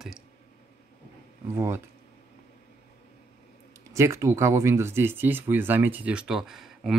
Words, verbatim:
ты. Вот. Те, кто, у кого Windows десять есть, вы заметите, что у меня